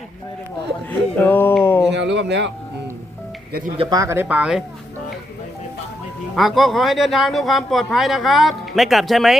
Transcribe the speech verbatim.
ไม่ได้บอกวันที่โอ้แนวร่วมแล้วเดี๋ยวทีมจะป้ากันได้ปลาเลยอ่ะก็ขอให้เดินทางด้วยความปลอดภัยนะครับไม่กลับใช่ไหม